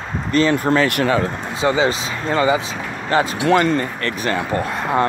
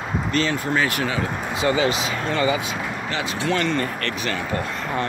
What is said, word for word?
the information out of them. So there's, you know, that's that's one example. Uh,